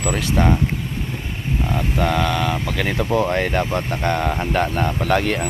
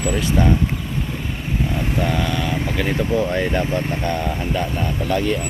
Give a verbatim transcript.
turista. At uh, pag ganito po ay dapat nakahanda na palagi ang